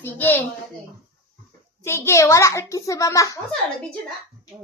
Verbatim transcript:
Sige. Sige, wala lagi si mama. Masa na video na?